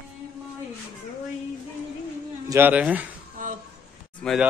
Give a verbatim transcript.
जा रहे हैं। मैं जा